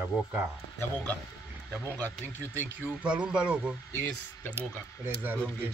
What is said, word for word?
Taboka. Taboka. Taboka. Thank you, thank you. Palumba logo. Yes, Taboka. Reza longi.